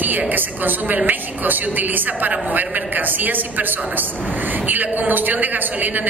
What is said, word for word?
que se consume en México se utiliza para mover mercancías y personas, y la combustión de gasolina en el